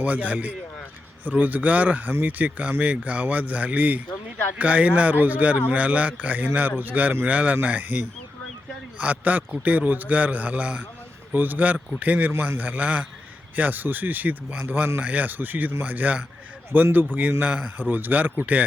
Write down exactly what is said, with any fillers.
गावात झाली, रोजगार हमीची कामे गावात झाली. काहींना रोजगार मिळाला, काहींना रोजगार मिळाला नाही. आता कुठे रोजगार झाला, रोजगार कुठे निर्माण झाला? या सुशिक्षित बांधवांना, या सुशिक्षित माझ्या बंधू भगिनींना रोजगार कुठे आहे?